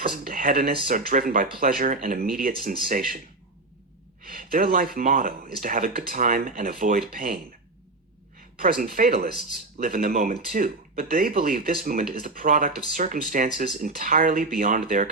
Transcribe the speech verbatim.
Present hedonists are driven by pleasure and immediate sensation. Their life motto is to have a good time and avoid pain. Present fatalists live in the moment too, but they believe this moment is the product of circumstances entirely beyond their